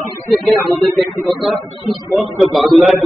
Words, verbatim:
আমাদের ব্যক্তিগত সুস্পষ্ট বাংলায়